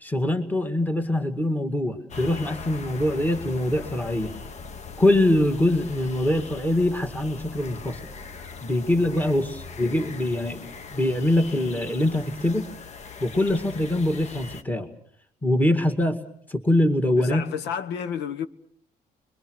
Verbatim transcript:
شغلانته ان انت مثلا هتديله موضوع بيروح مقسم الموضوع ديت لمواضيع فرعيه، كل جزء من المواضيع الفرعيه دي يبحث عنه بشكل منفصل. بيجيب لك بقى بص بيجيب بي يعني بيعمل لك اللي انت هتكتبه وكل سطر جنبه الريفرنس بتاعه، وبيبحث بقى في كل المدونات. في ساعات بيهبد وبيجيب